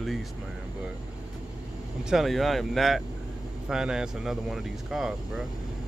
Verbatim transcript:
least, man. But I'm telling you, I am not financing another one of these cars, bro.